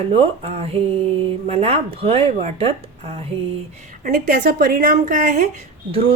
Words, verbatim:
आलो आहे, मला भय वाटत आहे. आणि त्याचा परिणाम काय आहे? धृ